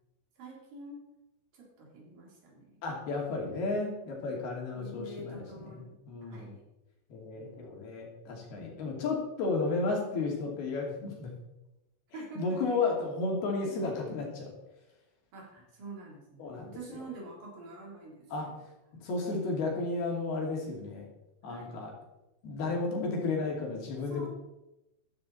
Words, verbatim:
最近ちょっと減りましたね。あ、やっぱりね。やっぱり体の調子年齢がですね。とともに。うはい。ん。えーでもね、確かに。でも、ちょっと飲めますっていう人って意外と僕も本当にすぐ赤くなっちゃう。あ、そうなんですね。そうなんですよ。私飲んでも赤くならないんですあ、よ。そうすると逆に、あの、あれですよね。なはい。んか、誰も止めてくれないから自分で、そう。